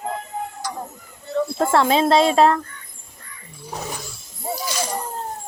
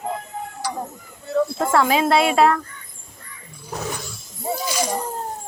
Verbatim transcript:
ഇപ്പൊ സമയം എന്തായിട്ടാ?